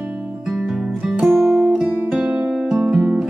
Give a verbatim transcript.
(no speech)